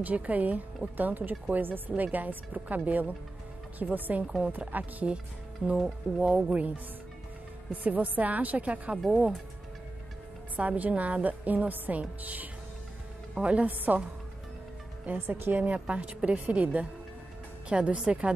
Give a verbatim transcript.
Indica aí o tanto de coisas legais para o cabelo que você encontra aqui no Walgreens. E se você acha que acabou, sabe de nada, inocente. Olha só, essa aqui é a minha parte preferida, que é a dos secadores.